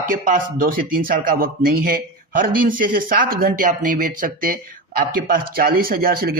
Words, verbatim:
आपके पास दो से तीन साल का वक्त नहीं है, हर दिन छः से सात घंटे आप नहीं बैठ सकते, आपके पास चालीस हजार से लेकर